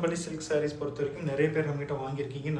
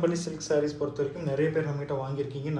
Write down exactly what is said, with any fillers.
பண்ணி சில்க் சாரீஸ் பொறுத்த வரைக்கும் நிறைய பேர் நம்மகிட்ட வாங்கியிருக்கீங்க.